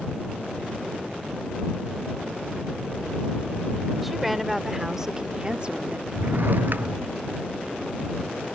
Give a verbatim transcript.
She ran about the house looking handsome in it.